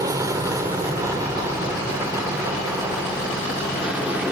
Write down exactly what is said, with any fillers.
(no speech)